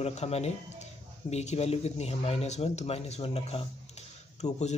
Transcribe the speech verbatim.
रखा मैंने, बी की वैल्यू कितनी है माइनस वन, तो माइनस वन रखा। To opposite